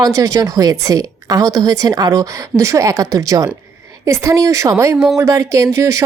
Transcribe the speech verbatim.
পঞ্চাশ জন হয়েছে। আহত হয়েছেন আরও দুশো একাত্তর জন। স্থানীয় সময় মঙ্গলবার কেন্দ্রীয়